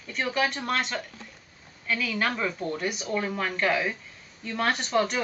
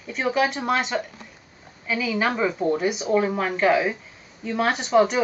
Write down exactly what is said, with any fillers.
If you're going to mite any number of borders all in one go, you might as well do